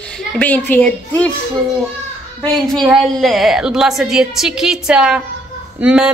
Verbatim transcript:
باين فيها الديفو، باين فيها البلاصه ديال التيكيتا، ما